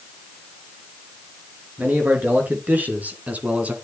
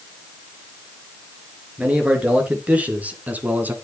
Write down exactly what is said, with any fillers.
Many of our delicate dishes, as well as